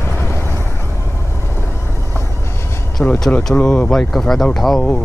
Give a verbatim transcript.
चलो चलो चलो, बाइक का फ़ायदा उठाओ।